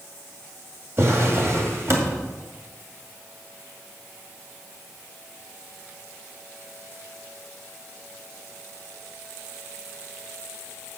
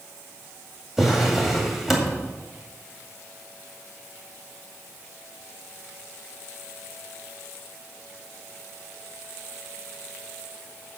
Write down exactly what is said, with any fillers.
(no speech)